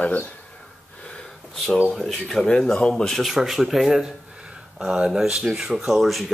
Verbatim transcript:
It. So as you come in, the home was just freshly painted, uh, nice neutral colors. You